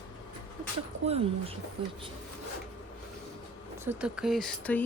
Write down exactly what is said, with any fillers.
Вот такое может быть. Це таке і стоїть.